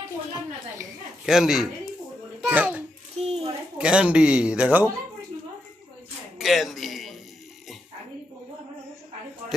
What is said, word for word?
candy candy দেখাও candy